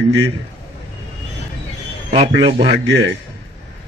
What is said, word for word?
आपलं भाग्य आहे